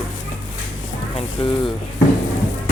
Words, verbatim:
มันคือ